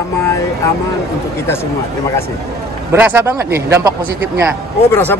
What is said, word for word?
Aman, aman untuk kita semua. Terima kasih. Berasa banget nih dampak positifnya. Oh, berasa.